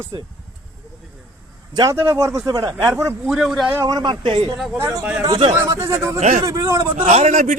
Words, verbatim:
যাতে ব্যবহার করছে বেটা, এরপরে উড়ে উড়ে আয়া আমার মারতে আরে না।